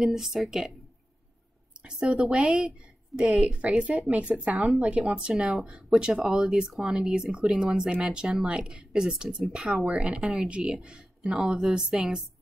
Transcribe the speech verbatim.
in the circuit. So the way they phrase it makes it sound like it wants to know which of all of these quantities, including the ones they mention, like resistance and power and energy and all of those things,